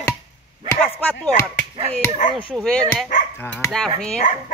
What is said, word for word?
às quatro horas. E se não chover, né? Ah. Dá vento.